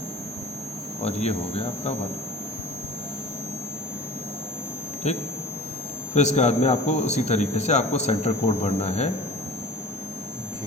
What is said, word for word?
और ये हो गया आपका वन। ठीक, फिर इसके बाद में आपको उसी तरीके से आपको सेंटर कोड भरना है।